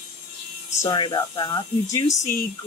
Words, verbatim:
Sorry about that. You do see